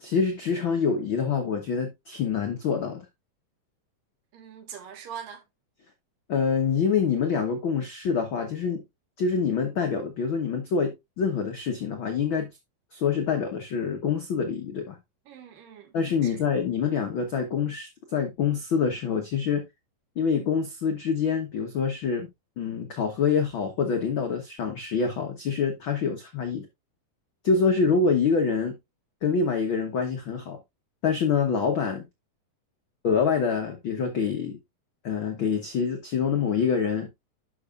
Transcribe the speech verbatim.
其实职场友谊的话，我觉得挺难做到的。嗯，怎么说呢？呃，因为你们两个共事的话，就是就是你们代表的，比如说你们做任何的事情的话，应该说是代表的是公司的利益，对吧？嗯嗯，但是你是，在你们两个在公司在公司的时候，其实因为公司之间，比如说是嗯考核也好，或者领导的赏识也好，其实它是有差异的。就说是如果一个人跟另外一个人关系很好，但是呢，老板额外的，比如说给呃给其其中的某一个人